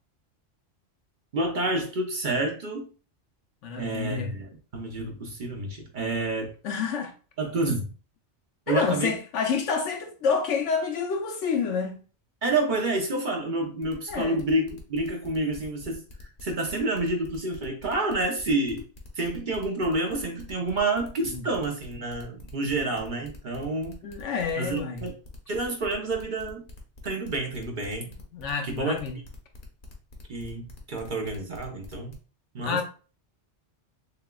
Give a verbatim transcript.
Boa tarde, tudo certo? Maravilha. É, na medida do possível, mentira. É, tá tudo. Eu Não, acabei. se- a gente tá sempre ok na medida do possível, né? É, não, pois é, isso que eu falo. Meu, meu psicólogo É. brinca, brinca comigo assim, você, você tá sempre na medida do possível. Eu falei, claro, né? Se sempre tem algum problema, sempre tem alguma questão, assim, na, no geral, né? Então, às É, vezes, vai. tirando os problemas, a vida tá indo bem, tá indo bem. Ah, Que que bom é maravilha. que, que ela tá organizada, então. Mas, Ah,